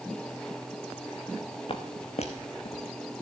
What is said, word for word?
(no speech)